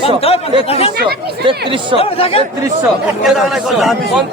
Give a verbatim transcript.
তেত্রিশশো তেত্রিশশো তেত্রিশশো